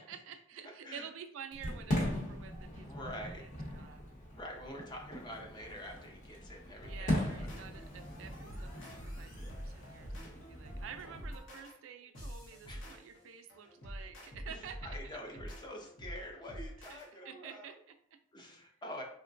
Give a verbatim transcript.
It'll be funnier when it's over with and he's Right. Right, when we're talking about it later after he gets it and everything. Yeah, or he's done it, if, if he's done it for five years, he'll be like, I remember the first day you told me this is what your face looked like. I know, you were so scared. What are you talking about? Oh,